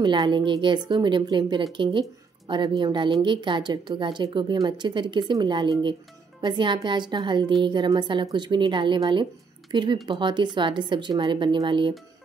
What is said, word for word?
मिला लेंगे। गैस को मीडियम फ्लेम पे रखेंगे और अभी हम डालेंगे गाजर। तो गाजर को भी हम अच्छे तरीके से मिला लेंगे। बस यहाँ पे आज ना हल्दी, गरम मसाला कुछ भी नहीं डालने वाले, फिर भी बहुत ही स्वादिष्ट सब्जी हमारे बनने वाली है।